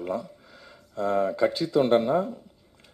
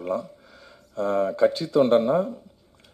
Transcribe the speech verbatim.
கட்சி தொண்டன்னா